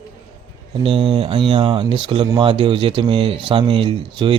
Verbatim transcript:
અને અહીંયા નિષ્કલંક મહાદેવ જે તમે સામે જોઈ